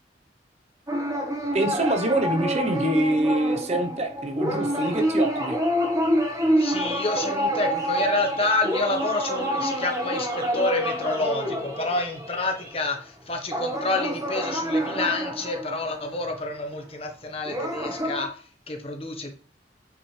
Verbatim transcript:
E insomma, Simone, mi dicevi che sei un tecnico, giusto? Di che ti occupi? Sì, io sono un tecnico, in realtà il mio lavoro sono- si chiama ispettore metrologico, però in pratica faccio i controlli di peso sulle bilance, però lavoro per una multinazionale tedesca che produce